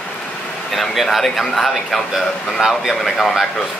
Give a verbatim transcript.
And I'm gonna, I, think, I'm, I haven't counted the, I don't think I'm gonna count my macros